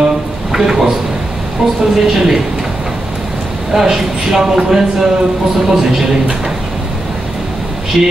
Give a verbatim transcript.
Cât costă? Costă zece lei. Da, și, și la concurență costă tot zece lei. Și